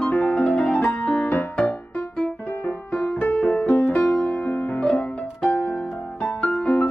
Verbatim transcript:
(no speech)